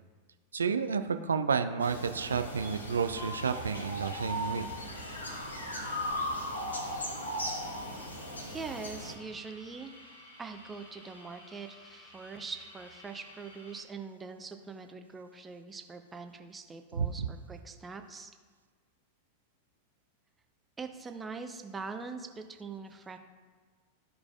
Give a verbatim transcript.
Do you ever combine market shopping with grocery shopping in the same week? Yes, usually I go to the market first for fresh produce and then supplement with groceries for pantry staples or quick snacks. It's a nice balance between fresh